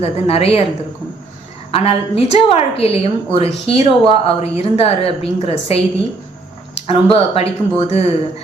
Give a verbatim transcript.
அது நிறைய இருந்திருக்கும். ஆனால் நிஜ வாழ்க்கையிலையும் ஒரு ஹீரோவாக அவர் இருந்தார் அப்படிங்கிற செய்தி ரொம்ப படிக்கும்போது